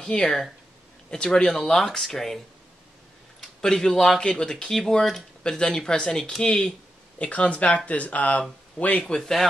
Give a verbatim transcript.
here, it's already on the lock screen. But if you lock it with a keyboard, but then you press any key, it comes back to um, wake without